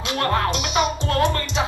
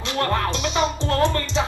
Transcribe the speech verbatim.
กลัวมึงไม่ต้องกลัวว่ามึงจะ